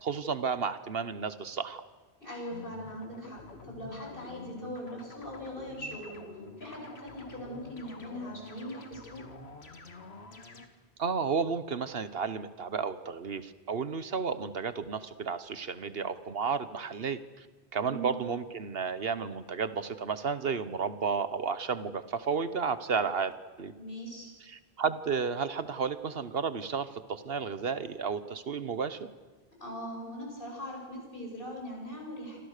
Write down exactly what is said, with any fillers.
خصوصا بقى مع اهتمام الناس بالصحة. أيوه فعلًا عندك حق. طب لو حد عايز يطور نفسه أو يغير شغله، في حاجات تانية كده ممكن يعملها عشان ينجح بسهولة؟ اه هو ممكن مثلا يتعلم التعبئة والتغليف أو إنه يسوق منتجاته بنفسه كده على السوشيال ميديا أو في معارض محلية. كمان برضه إمم. ممكن آه، يعمل منتجات بسيطة مثلا زي مربى أو أعشاب مجففة ويبيعها بسعر عالي. ماشي. حد هل حد حواليك مثلا جرب يشتغل في التصنيع الغذائي أو التسويق المباشر؟ آه، هو أنا بصراحة أعرف ناس بيزرعوا نعناع وريحان